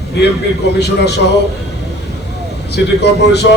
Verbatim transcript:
ডিএমপির commissioner সহ city corporation